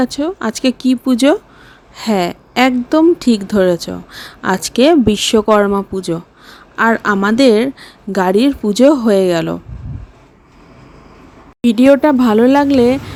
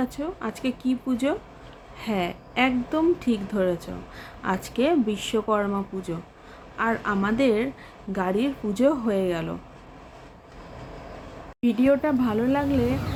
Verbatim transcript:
আছো আজকে কি পুজো? হ্যাঁ, একদম ঠিক ধরেছ, আজকে বিশ্বকর্মা পুজো। আর আমাদের গাড়ির পুজো হয়ে গেল। ভিডিওটা ভালো লাগলে